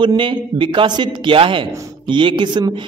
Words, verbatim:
ने विकसित किया है। ये किस्म